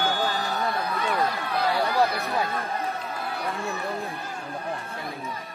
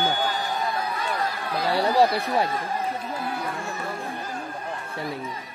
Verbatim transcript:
Cái siêu ảnh